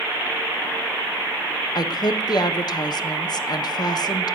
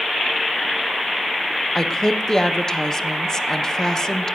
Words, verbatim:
I clipped the advertisements and fastened